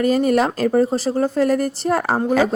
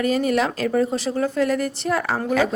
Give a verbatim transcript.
ছাড়িয়ে নিলাম। এরপরে খোসাগুলো ফেলে দিচ্ছি আর আমগুলো